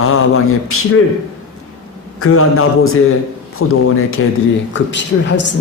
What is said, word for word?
아합 왕의 피를 그 나봇의 포도원의 개들이 그 피를 핥습니다.